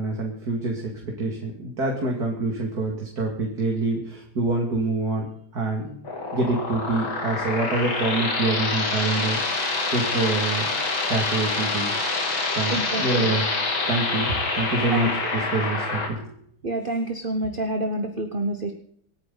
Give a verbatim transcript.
as and future's expectation. That's my conclusion for this topic. Really, we want to move on and get it to be as a whatever format we are using calendar, take your calculation. Yeah, thank you. Thank you so much for discussing this topic. Yeah, thank you so much. I had a wonderful conversation.